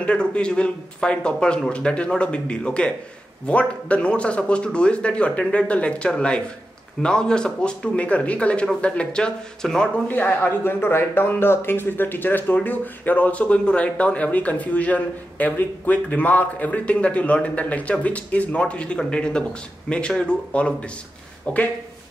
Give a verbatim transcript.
one hundred rupees you will find toppers notes. That is not a big deal. Okay, what the notes are supposed to do is that you attended the lecture live. Now you are supposed to make a recollection of that lecture. So not only are you going to write down the things which the teacher has told you, you are also going to write down every confusion, every quick remark, everything that you learned in that lecture, which is not usually contained in the books. Make sure you do all of this. Okay.